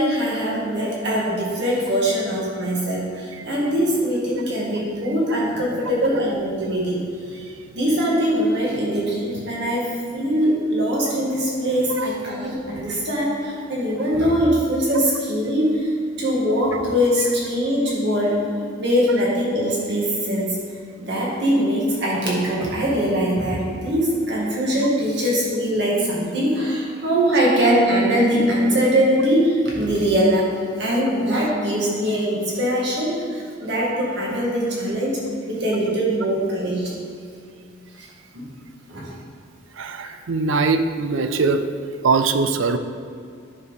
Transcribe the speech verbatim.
I have met a different version of myself, and this meeting can be both uncomfortable and motivating. These are the moments in the dreams when I feel lost in this place I can't understand, and even though it feels so scary to walk through a strange world where nothing else makes sense. That the next I wake up, I realize that this confusion teaches me like something how I can handle the uncertainty in the real life, and that gives me an inspiration that to handle the challenge with a little more courage. Night mature also serve